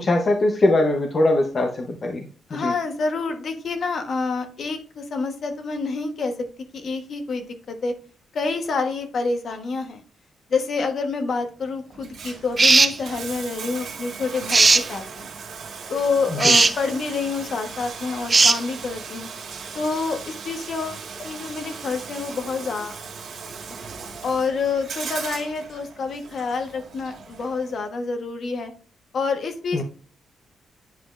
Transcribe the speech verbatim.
ऐसा है तो इसके बारे में भी थोड़ा विस्तार से बताइए? जी। हाँ, ज़रूर। देखिए ना अ, एक समस्या तो मैं नहीं कह सकती कि एक ही कोई दिक्कत है, कई सारी परेशानियाँ हैं। जैसे अगर मैं बात करूँ खुद की तो अभी मैं शहर में रह रही हूँ अपने छोटे भाई के साथ में। तो अ, जी। पढ़ भी रही हूँ साथ-साथ में और काम भी करती हूँ। तो इस बीच क्या हुआ कि जो मेरे खर्च हैं वो बहुत ज़्यादा और छोटा भाई है तो उसका भी ख़्याल रखना बहुत ज़्यादा ज़रूरी है। और इस बीच हुँ।